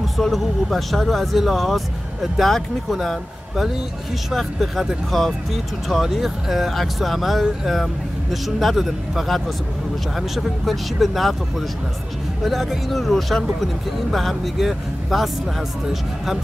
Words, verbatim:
اصول حقوق بشر رو از یه لحاظ درک میکنن، ولی هیچ وقت به قدر کافی تو تاریخ عکس و عمل نشون نداده فقط واسه حقوق بشر. همیشه فکر میکنن چی به نفع خودشون هستش، ولی اگر اینو روشن بکنیم که این به هم دیگه وصل هستش، هم